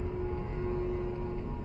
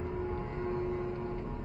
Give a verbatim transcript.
(no speech)